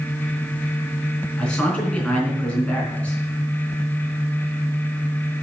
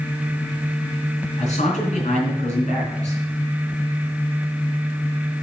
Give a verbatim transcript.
I sauntered behind the prison barracks.